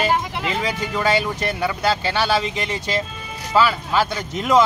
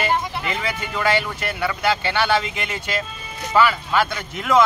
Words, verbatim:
રેલવેથી જોડાયેલું છે, નર્મદા કેનાલ આવી ગયેલી છે, પણ માત્ર જિલ્લો